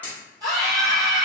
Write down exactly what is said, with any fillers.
Ah!